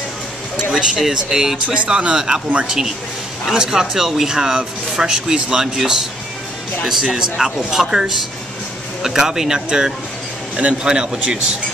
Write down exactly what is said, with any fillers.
which is a twist on an apple martini. In this cocktail we have fresh squeezed lime juice, this is apple puckers, agave nectar, and then pineapple juice.